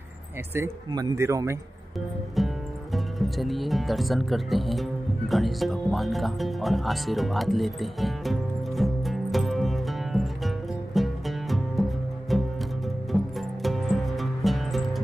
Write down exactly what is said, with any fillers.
ऐसे मंदिरों में। चलिए दर्शन करते हैं गणेश भगवान का और आशीर्वाद लेते हैं।